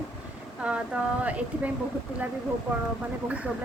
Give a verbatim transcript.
तो एथि बहुत पिला भी बहुत माने बहुत